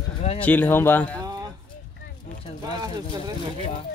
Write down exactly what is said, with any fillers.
chill हो बा